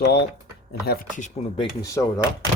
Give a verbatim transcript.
salt, and half a teaspoon of baking soda.